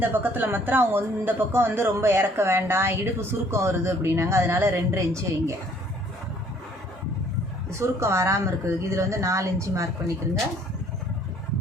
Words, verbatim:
இந்த பக்கத்தில் மாத்திரம் அவங்க வந்து இந்த பக்கம் வந்து ரொம்ப இறக்க வேண்டாம், இடுப்பு சுருக்கம் வருது அப்படின்னாங்க. அதனால் ரெண்டரை இன்ச்சு வைங்க. சுருக்கம் வராமல் இருக்குது. இதில் வந்து நாலு இன்ச்சு மார்க் பண்ணிக்கிறங்க.